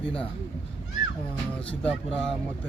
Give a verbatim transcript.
ದಿನ ಸಿದ್ದಾಪುರ ಮತ್ತು